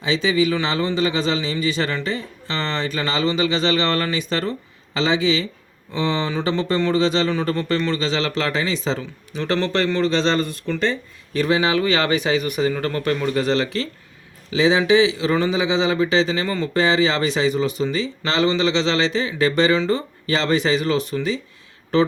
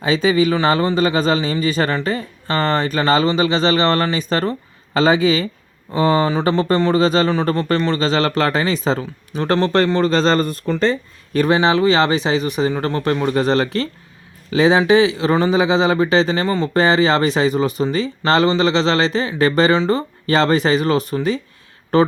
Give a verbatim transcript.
అయితే వీళ్ళు నాలుగు వందల గజాలను ఏం చేశారంటే ఇట్లా నాలుగు వందల గజాలు కావాలని ఇస్తారు, అలాగే నూట ముప్పై మూడు గజాలు నూట ముప్పై మూడు గజాల ప్లాట్ అయినా ఇస్తారు. నూట ముప్పై మూడు గజాలు చూసుకుంటే ఇరవై నాలుగు యాభై సైజు వస్తుంది నూట ముప్పై మూడు గజాలకి. లేదంటే రెండు వందల గజాల బిట్ అయితేనేమో ముప్పై ఆరు యాభై సైజులు వస్తుంది. నాలుగు వందల గజాలు అయితే డెబ్బై రెండు యాభై సైజులో వస్తుంది.